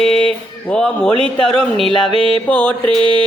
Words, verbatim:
ஓம் ஒளி தரும் நிலவே போற்றி.